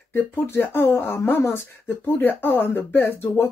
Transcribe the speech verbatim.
They put their all, our mamas, they put their all on the best to work